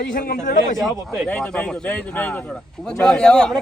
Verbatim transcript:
position complete હોય પછી બેહી દો બેહી દો બેહી દો થોડા